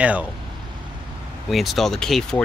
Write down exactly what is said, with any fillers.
L. We install the K forty